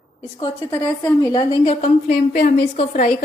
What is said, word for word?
इसको अच्छी तरह से हम हिला देंगे और कम फ्लेम पे हमें इसको फ्राई